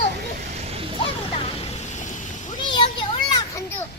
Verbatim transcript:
우리 최고다. 우리 여기 올라간 적